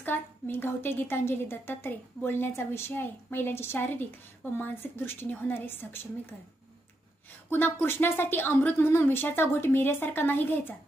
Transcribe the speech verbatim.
नमस्कार, मी गावते गीतांजली दत्तात्रय. बोलण्याचा विषय आहे महिलांचे शारीरिक व मानसिक दृष्टीने होणारे सक्षमीकरण. कुणा कृष्णासाठी अमृत म्हणून विषाचा घोट मिरेसारखा नाही घ्यायचा.